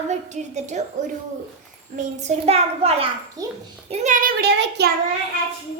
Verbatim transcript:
വെട്ടിയെടുത്തിട്ട് ഒരു മീൻസ് ഒരു ബാഗ് പോലെ ആക്കി. ഇത് ഞാൻ ഇവിടെ വെക്കാന്ന് ആക്ച്വലി